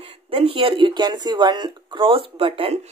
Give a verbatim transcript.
Then here you can see one cross button.